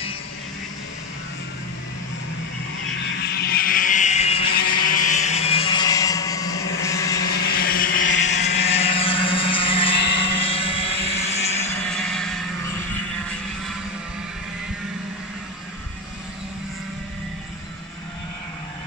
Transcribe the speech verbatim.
(no speech)